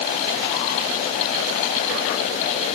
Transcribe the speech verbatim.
(no speech)